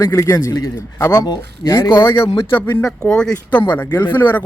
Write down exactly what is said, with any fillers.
കിളിക്കുകയും ചെയ്യും. അപ്പം ഈ കോവയ്ക്ക ഉമ്മിച്ച പിന്നെ കോവയ്ക്ക ഇഷ്ടം പോലെ ഗൾഫിൽ വരെ